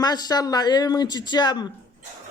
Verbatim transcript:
Maşallah evimin çiçeğim.